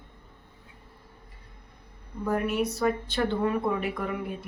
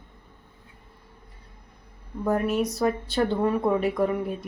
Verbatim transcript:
बरणी स्वच्छ धुवून कोरडी करून घेतली.